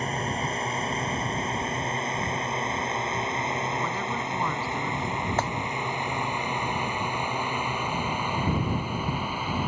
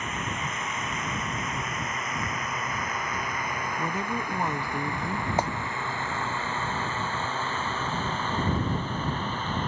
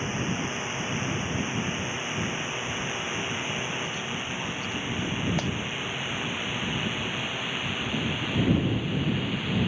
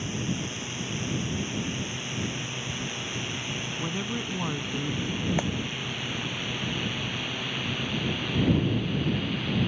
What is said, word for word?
Whatever it was, dude.